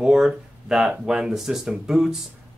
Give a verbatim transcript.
board that when the system boots,